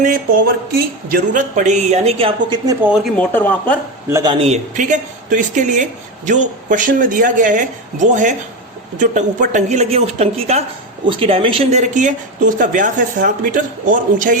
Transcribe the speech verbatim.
कितने पावर की जरूरत पड़ेगी, यानी कि आपको कितने पावर की मोटर वहां पर लगानी है। ठीक है, तो इसके लिए जो क्वेश्चन में दिया गया है वो है जो ऊपर टंकी लगी है उस टंकी का उसकी डायमेंशन दे रखी है, तो उसका व्यास है सात मीटर और ऊंचाई